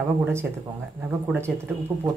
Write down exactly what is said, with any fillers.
ரவை கூட சேர்த்துக்கோங்க. ரவை கூட சேர்த்துட்டு உப்பு போட்டு